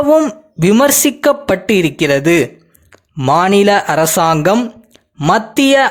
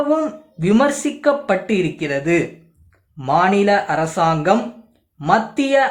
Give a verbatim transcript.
மிகவும் விமர்சிக்கப்பட்டிருக்கிறது. மாநில அரசாங்கம் மத்திய